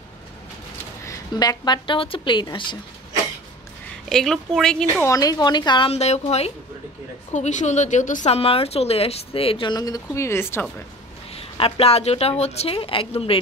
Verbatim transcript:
Back পার্টটা হচ্ছে plane আসে। এগুলো পরে কিন্তু অনেক অনেক আরামদায়ক হয়, খুবই সুন্দর। যেহেতু সামার চলে আসছে এর জন্য কিন্তু খুবই বেস্ট হবে। আর প্লাজোটা হচ্ছে একদম রেডি।